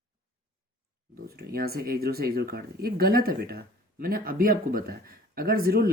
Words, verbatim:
दो जीरो, यहाँ से एक जीरो से एक जीरो काट दे, ये गलत है बेटा, मैंने अभी आपको बताया। अगर जीरो